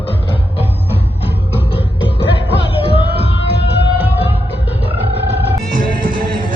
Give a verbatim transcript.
(no speech)